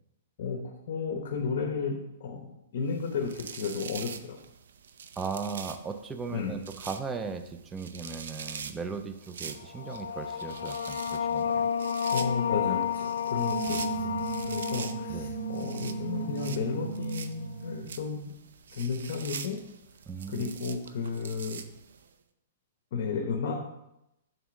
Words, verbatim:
어 그거 그 노래를 어 있는 그대로 듣기가 좀 어렵더라고요. 아 어찌 보면은 또 음. 가사에 집중이 되면은 멜로디 쪽에 이제 신경이 덜 쓰여서 약간 그러신 건가요? 어 맞아요, 맞아요. 그런 것도 있어요. 그래서 네. 어 요즘은 그냥 멜로디를 좀 듣는 편이고 음. 그리고 그 왜 음악